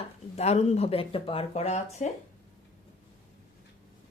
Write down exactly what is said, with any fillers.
দারুণভাবে একটা পার করা আছে।